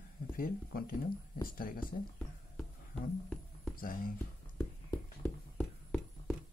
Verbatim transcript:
फिर कंटिन्यू इस तरीके से हम जाएंगे।